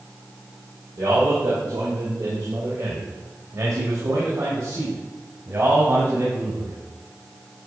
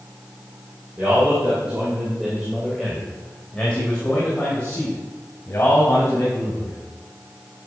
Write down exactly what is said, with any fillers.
They all looked up and saw him and, and his mother enter. And as he was going to find a seat, they all wanted to make room for him.